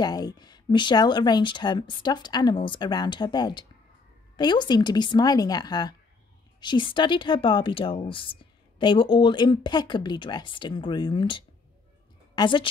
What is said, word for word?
day, Michelle arranged her stuffed animals around her bed. They all seemed to be smiling at her. She studied her Barbie dolls. They were all impeccably dressed and groomed. As a